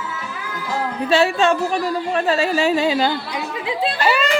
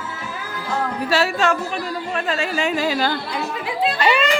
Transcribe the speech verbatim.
Oh, dito, dito. Buka doon, buka na. Ayun, ayun, ayun. Ay!